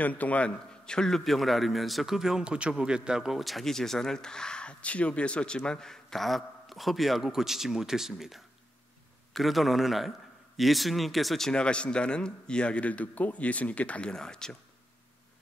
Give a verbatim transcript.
년 동안 혈루병을 앓으면서 그 병 고쳐보겠다고 자기 재산을 다 치료비에 썼지만 다 허비하고 고치지 못했습니다. 그러던 어느 날 예수님께서 지나가신다는 이야기를 듣고 예수님께 달려나왔죠.